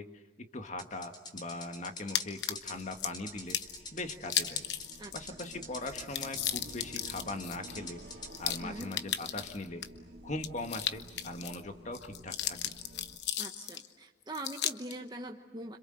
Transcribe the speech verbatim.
একটু হাঁটা বা নাকে মুখে একটু ঠান্ডা পানি দিলে বেশ কাজে দেয়। আচ্ছা। পাশাপাশি পড়ার সময় খুব বেশি খাবার না খেলে আর হুম। মাঝে, মাঝে বাতাস নিলে ঘুম কম আসে আর মনোযোগটাও ঠিকঠাক থাকে। আচ্ছা। তো আমি তো দিনের বেলা ঘুম